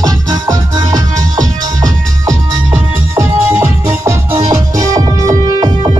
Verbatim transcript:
(no speech)